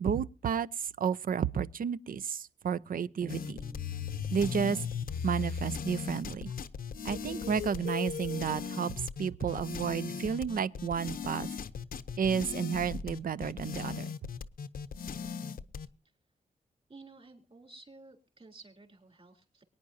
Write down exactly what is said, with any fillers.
Both paths offer opportunities for creativity. They just manifest differently. I think recognizing that helps people avoid feeling like one path is inherently better than the other. You know, I've also considered how health